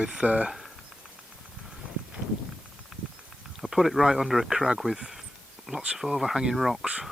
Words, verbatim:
with uh, I put it right under a crag with lots of overhanging rocks.